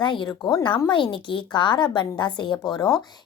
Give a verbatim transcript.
தான் இருக்கும். நம்ம இன்றைக்கி கார பன் தான் செய்ய போகிறோம்.